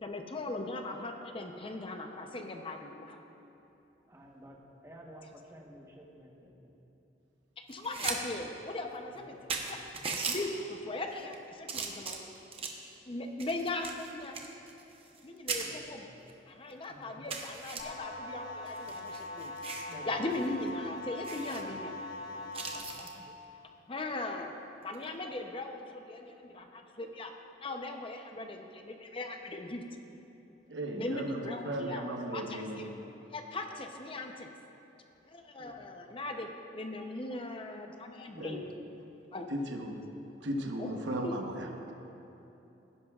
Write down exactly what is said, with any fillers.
sɛ metɔn no Ghana one hundred ten Ghana kwa sɛ nyɛ bad deal. Ah, but I had one percent in shipment. It's what I say. What I find is this for every shipment. Menya, menya. Menya dey come. And I got idea that I be able to shipment. Yeah, give me now. Say yes, yeah. Ah, I'm here make the brown so the end of the yeah. Now then for one hundred ten, one hundred fifty. Maybe the brown here. What I say. A tactics, me antics. Now they they know more. Titi, Titi, Titi,